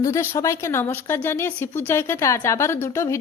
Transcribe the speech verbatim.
বন্ধুদের সবাইকে নমস্কার জানিয়ে শিপুর জায়গাতে আজ আবারও দুটো ভিডিও